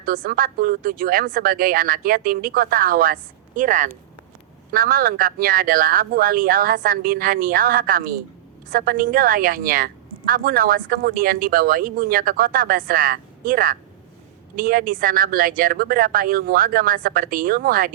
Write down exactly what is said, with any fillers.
seratus empat puluh tujuh M sebagai anak yatim di kota Ahwas, Iran. Nama lengkapnya adalah Abu Ali Al-Hasan bin Hani Al-Hakami. Sepeninggal ayahnya, Abu Nawas kemudian dibawa ibunya ke kota Basra, Irak. Dia di sana belajar beberapa ilmu agama seperti ilmu hadis.